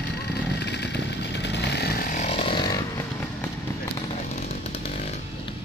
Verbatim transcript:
(no speech)